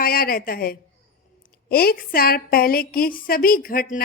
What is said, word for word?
आया रहता है। एक साल पहले की सभी घटना